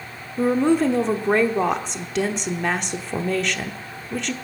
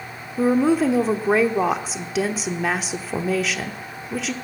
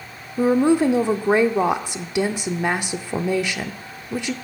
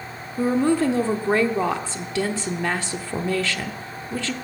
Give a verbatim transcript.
We were moving over gray rocks of dense and massive formation, which